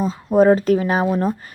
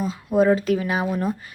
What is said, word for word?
ಹೊರಡ್ತೀವಿ ನಾವು.